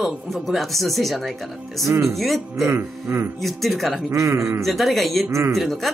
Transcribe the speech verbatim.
ごめん私のせいじゃないからってすぐに言えって言ってるからみたいな、じゃあ誰が言えって言ってるのか